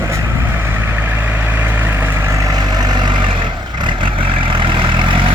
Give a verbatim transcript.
(no speech)